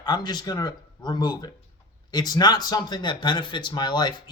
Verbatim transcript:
I'm just going to remove it. It's not something that benefits my life